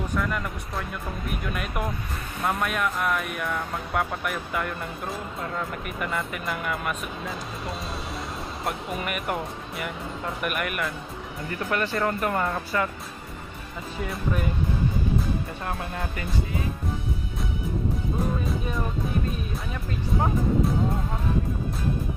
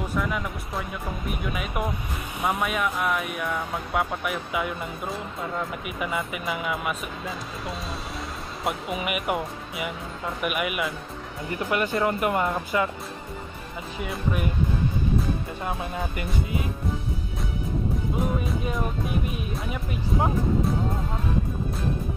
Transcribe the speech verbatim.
Sana nagustuhan nyo tong video na ito. Mamaya ay uh, magpapatayo tayo ng drone para nakita natin ng uh, masagdan itong pagpong na ito. Yan, Turtle Island. Nandito pala si Rondo mga kapsat. At syempre kasama natin si Blue Angel T V. Anya page ba? Uh,